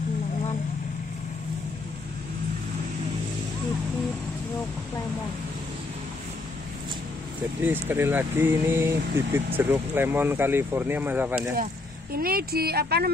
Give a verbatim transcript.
teman-teman. Bibit jeruk lemon. Jadi sekali lagi ini bibit jeruk lemon California Mas Afan ya. Ya. Ini di apa namanya?